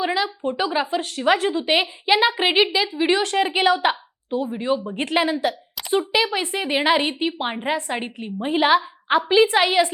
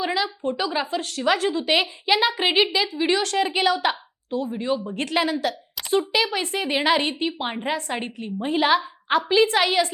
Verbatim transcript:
वर्ण फोटोग्राफर शिवाजी धुते यांना क्रेडिट देत व्हिडिओ शेअर केला होता। तो व्हिडिओ बघितल्यानंतर सुट्टे पैसे देणारी ती पांढऱ्या साडीतली महिला आपलीच आई असल्याचे